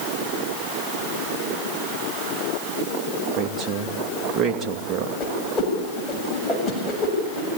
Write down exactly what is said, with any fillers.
Greater, greater world.